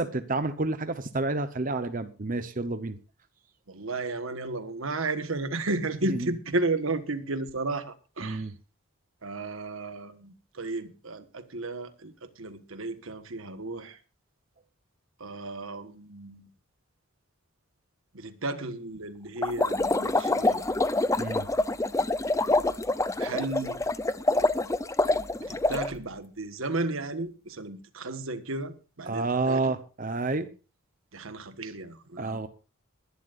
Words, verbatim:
بتتعمل كل حاجه، فاستبعدها خليها على جنب. ماشي يلا بينا. والله يا مان يلا ما عارف انا اللي بتتكلم ولا ما بتتكلم صراحه. مم. آه طيب الاكله الاكله قلت لي كان فيها روح. آه بتتاكل اللي هي مم. هل بتتاكل بعد زمن يعني مثلا بتتخزن كده بعدين بتتاكل؟ اه اي يا اخي انا خطير يعني اه